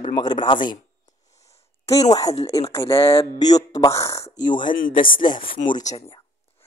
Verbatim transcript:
بالمغرب العظيم كاين واحد الانقلاب يطبخ يهندس له في موريتانيا.